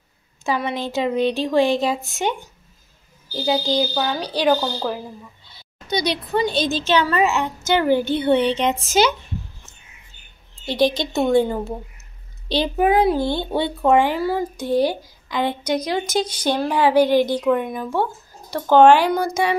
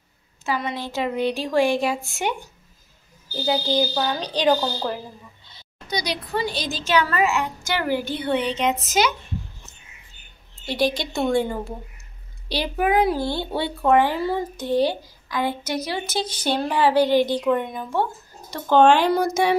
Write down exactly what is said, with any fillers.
তার মানে এটা রেডি হয়ে গেছে। এটাকে এরপর আমি এরকম করে নেব। তো দেখুন এইদিকে আমার একটা রেডি হয়ে গেছে, এটাকে তুলে নেব। এরপর আমি ওই কড়াইয়ের মধ্যে আরেকটাকেও ঠিক সেমভাবে রেডি করে নেব। তো কড়াইয়ের মধ্যে